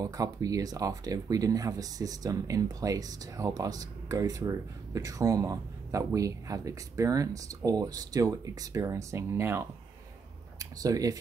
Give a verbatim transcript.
A couple years after, if we didn't have a system in place to help us go through the trauma that we have experienced or still experiencing now. So if